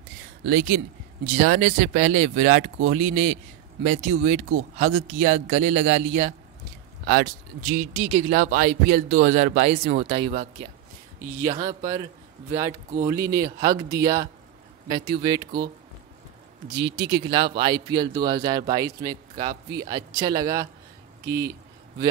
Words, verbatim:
लेकिन जाने से पहले विराट कोहली ने मैथ्यू वेड को हग किया, गले लगा लिया। आज जीटी के खिलाफ आईपीएल दो हज़ार बाईस में होता ही वाकया, यहाँ पर विराट कोहली ने हग दिया मैथ्यू वेड को। जीटी के खिलाफ आईपीएल दो हज़ार बाईस में काफ़ी अच्छा लगा कि